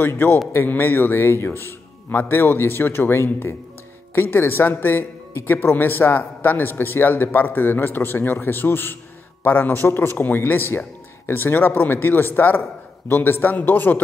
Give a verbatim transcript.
Soy yo en medio de ellos. Mateo dieciocho veinte. Qué interesante y qué promesa tan especial de parte de nuestro Señor Jesús para nosotros como iglesia. El Señor ha prometido estar donde están dos o tres